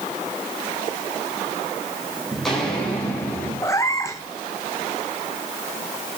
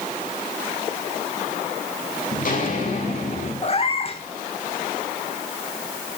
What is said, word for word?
(no speech)